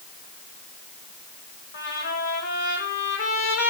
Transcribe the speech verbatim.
(no speech)